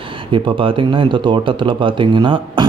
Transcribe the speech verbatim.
இப்போ பார்த்திங்கன்னா இந்த தோட்டத்தில் பார்த்திங்கன்னா